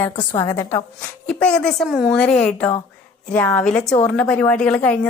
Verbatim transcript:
എല്ലാവർക്കും സ്വാഗതം കേട്ടോ. ഇപ്പം ഏകദേശം മൂന്നര ആയിട്ടോ. രാവിലെ ചോറിൻ്റെ പരിപാടികൾ കഴിഞ്ഞ